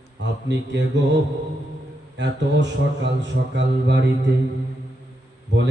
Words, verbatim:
আপনি কে গো এত সকাল সকাল বাড়িতে?